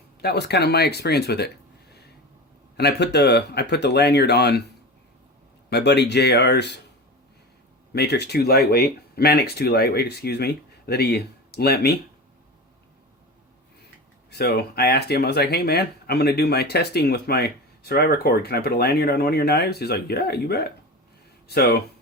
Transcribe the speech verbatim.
that was kind of my experience with it. And I put the I put the lanyard on my buddy J R's Matrix two lightweight, Manix two lightweight, excuse me, that he lent me. So I asked him, I was like, hey man, I'm going to do my testing with my Survivor cord. Can I put a lanyard on one of your knives? He's like, yeah, you bet. So